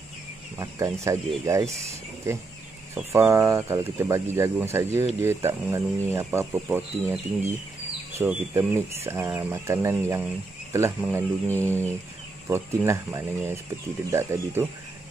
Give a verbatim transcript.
makan saja guys. Okey. So far kalau kita bagi jagung saja, dia tak mengandungi apa-apa protein yang tinggi. So kita mix uh, makanan yang telah mengandungi protein lah, maknanya seperti dedak tadi tu,